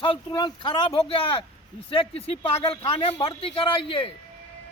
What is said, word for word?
संतुलन खराब हो गया है, इसे किसी पागल खाने में भर्ती कराइए।